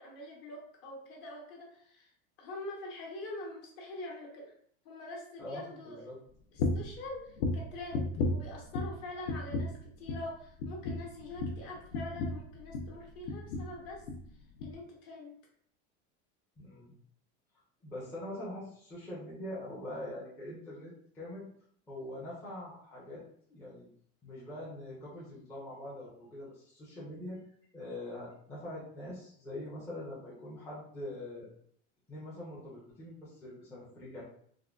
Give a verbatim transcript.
اعملي بلوك او كده او كده. هم في الحقيقة ما مستحيل يعملوا كده، هم بس اه بياخدوا بالظبط. السوشيال كترند وبيأثروا فعلا على ناس كتيرة. ممكن ناس يجيها اكتئاب فعلا، ممكن ناس تروح فيها بسبب بس ان انت ترند. مم. بس انا مثلا حاسس السوشيال ميديا او بقى يعني كانترنت كامل هو نفع في حاجات يعني، مش بقى ان كابلز بيطلعوا مع بعض او كده بس. السوشيال ميديا آه، نفعت ناس زي مثلا لما يكون حد آه، اتنين مثلا مرتبطين بس مسافرين،